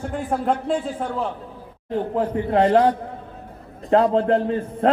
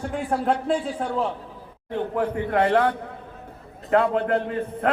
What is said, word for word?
सगळी संघटनेचे सर्व उपस्थित राहिलात त्याबद्दल मी